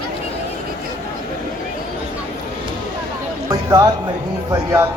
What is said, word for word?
नहीं फरियाद